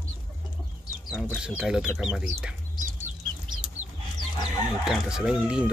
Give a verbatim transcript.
Vamos a presentar la otra camadita. Me encanta, se ven lindos.